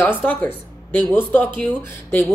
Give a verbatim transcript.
are stalkers. They will stalk you. They will